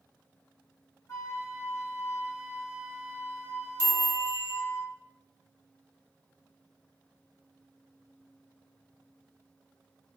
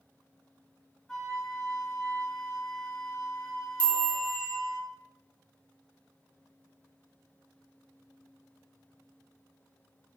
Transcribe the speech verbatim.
(no speech)